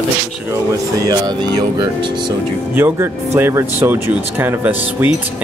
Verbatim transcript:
I think we should go with the uh, the yogurt soju. Yogurt flavored soju. It's kind of a sweet